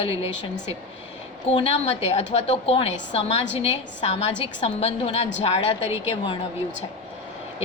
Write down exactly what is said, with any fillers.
Relationship કોના મતે અથવા તો કોણે સમાજને સામાજિક સંબંધોના જાળા તરીકે વર્ણવ્યું છે?